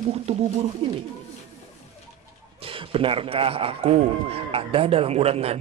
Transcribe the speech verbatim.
tubuh buruh ini? Benarkah aku ada dalam urat nadi